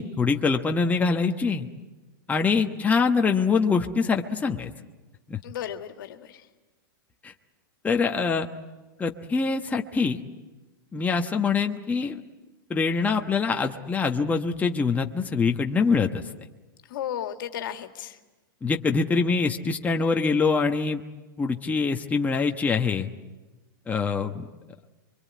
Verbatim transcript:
थोडी कल्पनेने घालायची आणि छान रंगवून गोष्टीसारखं सांगायचं. बरोबर, बरोबर. तर अ, कथेसाठी मी असं म्हणेन, की प्रेरणा आपल्याला आपल्या आजूबाजूच्या जीवनातनं सगळीकडनं मिळत असते. हो, ते तर आहेच. म्हणजे कधीतरी मी एसटी स्टँडवर गेलो आणि पुढची एसटी मिळायची आहे. अ,